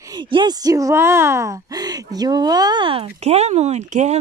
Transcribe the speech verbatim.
Yes, you are. You are. Come on, come on.